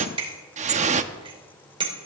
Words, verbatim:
(no speech)